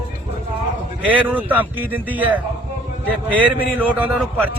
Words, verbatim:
ਫੇਰ ਉਹਨੂੰ ਧਮਕੀ ਦਿੰਦੀ ਹੈ, ਜੇ ਫੇਰ ਵੀ ਨਹੀਂ ਲੋਟ ਆਉਂਦਾ ਉਹਨੂੰ ਪਰਚੀ